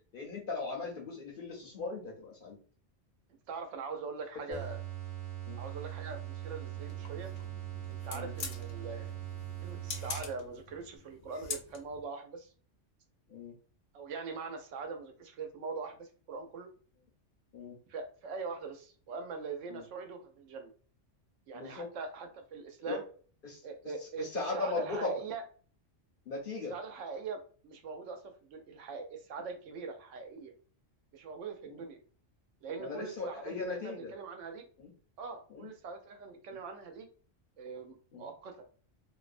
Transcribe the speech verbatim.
لان انت لو عملت الجزء اللي فيه الاستثمار انت هتبقى سعيد. تعرف انا عاوز اقول لك حاجه عاوز اقول لك حاجه مثيره للذهن شويه. انت عارف ان كلمه السعاده ما ذكرتش في القران غير في موضع واحد بس. مم. او يعني معنى السعاده ما ذكرتش غير في موضع واحد بس في القران كله. مم. في, في ايه واحده بس، واما الذين سعدوا ففي الجنه. يعني حتى حتى في الاسلام السعاده مربوطه نتيجه. السعاده الحقيقيه مش موجوده اصلا في الدنيا. الحقيقة السعاده الكبيره الحقيقيه مش موجوده في الدنيا، لان كل السعادات اللي احنا بنتكلم عنها دي اه كل السعادات اللي احنا بنتكلم عنها دي مؤقته.